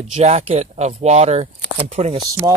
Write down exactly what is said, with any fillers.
jacket of water and putting a small